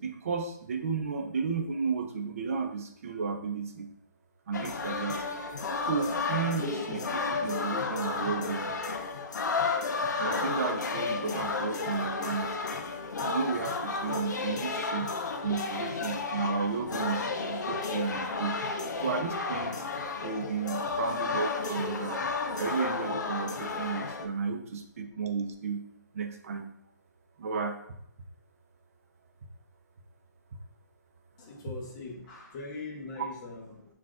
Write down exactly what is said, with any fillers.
because they don't know they don't even know what to do, they don't have the skill or ability and things like that. So finding those to assist in the relation is very very important. And I think that's very important for us in our parents. When we have to find the motivation in our loved ones to so at this point we'll be rounding up the I really enjoyed the conversation with you and I hope to speak more with you next time. Bye bye. It was a very nice uh,